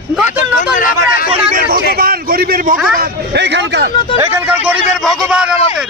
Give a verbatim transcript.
নতুন নতুন গরিবের ভগবান গরিবের ভগবান এইখানকার এখানকার গরিবের ভগবান আমাদের।